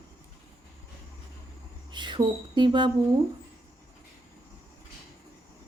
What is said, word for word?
শক্তিবাবু